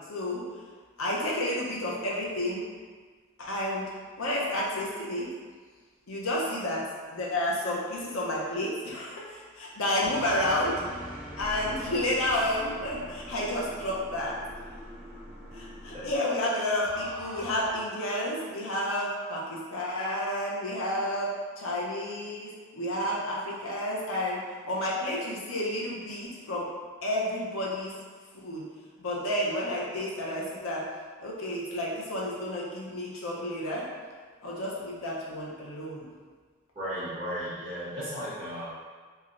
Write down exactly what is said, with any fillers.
So I take a little bit of everything, and when I start tasting it, you just see that there are some pieces on my plate that I move around, and later on, I just drop that. Here we have a lot of people. We have Indians, we have Pakistan, we have Chinese, we have Africans, and on my plate you see a little bit from everybody's food. But then when I taste and I see that, okay, it's like this one is going to give me trouble later, I'll just leave that one alone. Right, right, yeah. That's like uh,